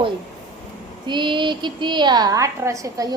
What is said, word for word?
होय ती किती अठराशे का